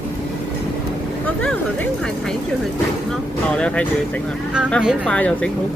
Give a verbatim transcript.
我覺得頭先係睇住佢整咯。哦，你有睇住佢整啊？啊，但係好快就整好